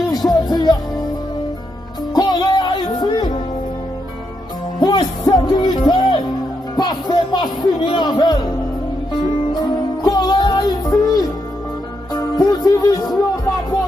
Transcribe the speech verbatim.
Josia, Corée, Haïti, pour sécurité, passer pas fini avec. Corée, Haïti, pour division, pas